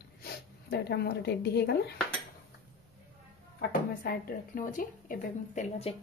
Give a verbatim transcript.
तो ये more ready हो गला। पाट में साइड रखी नौची। एबे तेल चेक